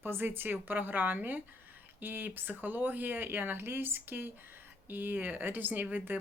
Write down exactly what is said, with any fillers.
позиції в програмі, і психологія, і англійський, і різні види